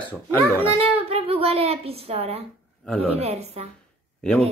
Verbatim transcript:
No, allora. Non è proprio uguale alla pistola, allora. È diversa. Vediamo.